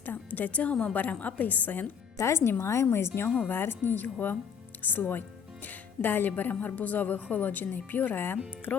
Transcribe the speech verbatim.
Для цього ми беремо апельсин та знімаємо із нього верхній його слой. Далі беремо гарбузове охолоджене пюре,